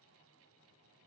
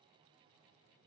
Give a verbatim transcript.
(no speech)